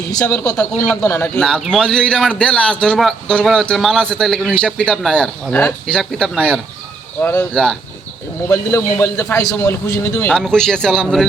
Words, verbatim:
হিসাবের কথা কোন লাগতো না নাকি? না মজুরি এটা আমার দে লাস্ট দশ দশ বারো হচ্ছে মাল আছে তাইলে কোনো হিসাব কিতাব নাই আর হিসাব কিতাব নাই আর যা মোবাইল দিলে মোবাইল দিয়ে পাইছো মোবাইল খুশি নি তুমি? আমি খুশি আছি আলহামদুলিল্লাহ।